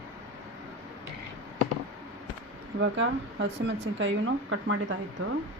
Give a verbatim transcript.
ಇವಾಗ ಹಸಿಮೆಣಸಿನ್ಕಾಯಿನೂ ಕಟ್ ಮಾಡಿದ್ದಾಯಿತು.